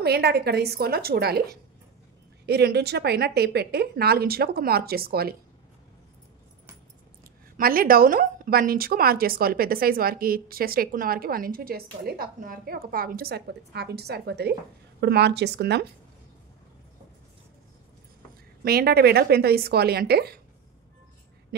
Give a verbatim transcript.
Main dot ఇక్కడ తీసుకోవాలో చూడాలి. ఈ రెండు ఇంచుల పైన టేప్ పెట్టి నాలుగు ఇంచులకు ఒక మార్క్ చేసుకోవాలి. మళ్ళీ డౌను వన్ ఇంచుకు మార్క్ చేసుకోవాలి. పెద్ద సైజు వారికి చెస్ట్ ఎక్కువ ఉన్న వారికి వన్ ఇంచు చేసుకోవాలి, తక్కువ వారికి ఒక పావు ఇంచు సరిపోతుంది, హాఫ్ ఇంచు సరిపోతుంది. ఇప్పుడు మార్క్ చేసుకుందాం. మెయిన్ డాట్ వెడల్పు ఎంత తీసుకోవాలి అంటే